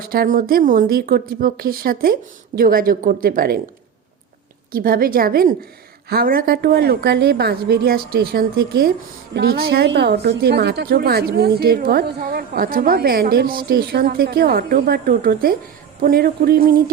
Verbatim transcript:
দশটার মধ্যে মন্দির কর্তৃপক্ষের সাথে যোগাযোগ করতে পারেন। কিভাবে যাবেন? হাওড়া কাটোয়া লোকালে বাঁশবেড়িয়া স্টেশন থেকে রিক্সায় বা অটোতে মাত্র পাঁচ মিনিটের পথ, অথবা ব্যান্ডেল স্টেশন থেকে অটো বা টোটোতে পনেরো কুড়ি মিনিট